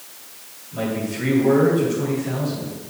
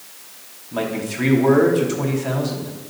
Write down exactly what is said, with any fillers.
Might be three words or twenty thousand.